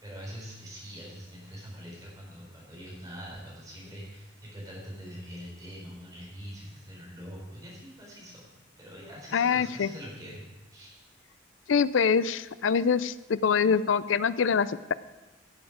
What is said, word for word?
Pero a veces eh, sí, a veces me entra esa molestia cuando, cuando ellos nada, cuando siempre, siempre tratan de desviar el tema, uno les dice, se hacen los locos, y así, así son. Pero ya, así se Ah, los, así sí. se los quiere. Sí, pues a veces, como dices, como que no quieren aceptar.